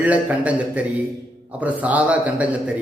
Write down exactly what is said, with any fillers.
வெள்ளை கண்டங்கத்தரி, அப்புறம் சாதா கண்டங்கத்தரி,